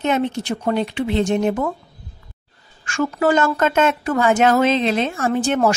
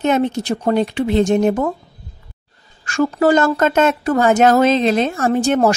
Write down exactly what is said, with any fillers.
তে আমি কিছুক্ষণ একটু ভেজে নেব। শুকনো লঙ্কাটা একটু ভাজা হয়ে গেলে আমি যে